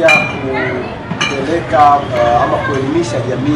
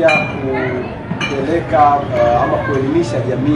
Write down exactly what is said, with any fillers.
kupeleka uh, ama kuelimisha jamii